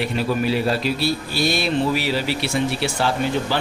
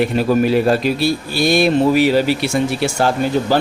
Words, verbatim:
देखने को मिलेगा, क्योंकि ये मूवी रवि किशन जी के साथ में जो बन